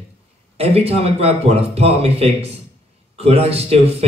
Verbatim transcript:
Every time I grab one, part of me thinks, could I still fit